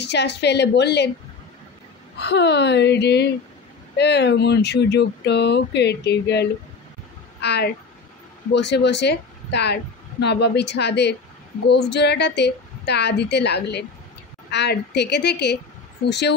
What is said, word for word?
নিঃশ্বাস ফেলে বললেন, হায় রে, এমন সুযোগটাও কেটে গেল। আর বসে বসে তার নবাবী ছাদের গোঁফ জোড়াটাতে তা দিতে লাগলেন আর থেকে থেকে ফুঁসে